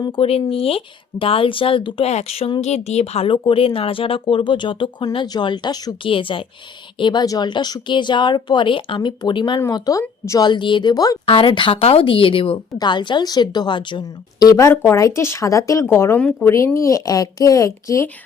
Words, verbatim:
করে নিয়ে ডাল চাল দুটো একসঙ্গে দিয়ে ভালো করে নাড়াচাড়া করব যতক্ষণ না জলটা শুকিয়ে যায়। এবার জলটা শুকিয়ে যাওয়ার পরে আমি পরিমাণ মতন জল দিয়ে দেব আর ঢাকাও দিয়ে দেব ডাল চাল সেদ্ধ হওয়ার জন্য। এবার কড়াইতে সাদা তেল গরম করে নিয়ে একে একে